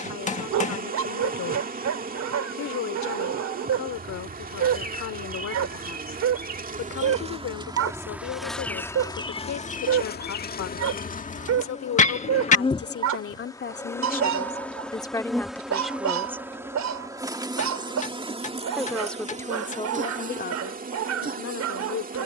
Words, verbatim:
by a satisfying chamber door. Usually Jenny, the color girl who helped make Connie in the weather perhaps, would come into the room before Sylvia was awake with a big pitcher of hot water, and Sylvia would open her eyes to see Jenny unfastening the shutters and spreading out the fresh clothes. The girls were between Sylvia and the arbor. None of them moved.